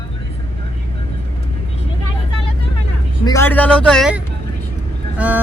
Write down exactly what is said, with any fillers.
मी गाडी चालवतोय.